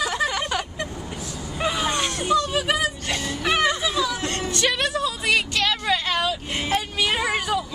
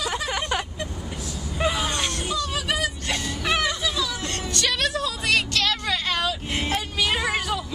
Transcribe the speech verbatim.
Oh my God! First of all, Jen is holding a camera out, and me and her is